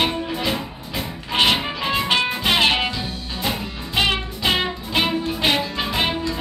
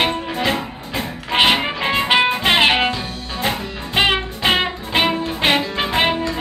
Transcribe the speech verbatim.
(no speech)